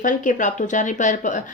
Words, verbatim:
फल के प्राप्त हो जाने पर